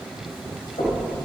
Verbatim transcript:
(no speech)